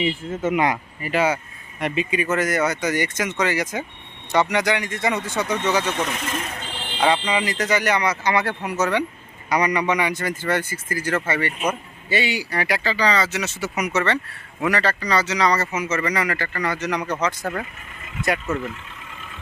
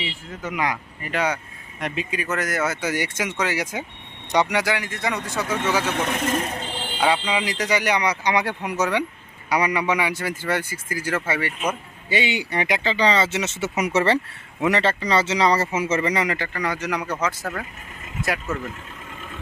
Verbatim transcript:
এসেছে তো না, এটা বিক্রি করে হয়তো এক্সচেঞ্জ করে গেছে। তো আপনারা যারা নিতে চান অতি সত্বর যোগাযোগ করুন। আর আপনারা নিতে চাইলে আমাকে ফোন করবেন, আমার number nine seven three five six three zero five eight four. এই ট্র্যাক্টরটা নেওয়ার জন্য শুধু ফোন করবেন, অন্য ট্র্যাক্টর নেওয়ার জন্য আমাকে ফোন করবেন না, অন্য ট্র্যাক্টর নেওয়ার জন্য আমাকে হোয়াটসঅ্যাপে চ্যাট করবেন।